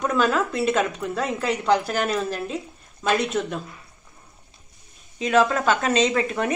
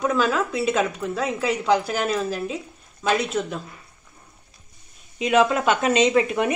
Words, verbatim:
ఇప్పుడు మనం పిండి కలుపుకుందాం. ఇంకా ఇది పలచగానే ఉందండి, మళ్ళీ చూద్దాం. ఈ లోపల పక్కన నెయ్యి పెట్టుకొని